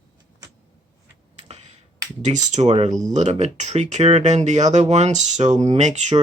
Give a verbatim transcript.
These two are a little bit trickier than the other ones, so make sure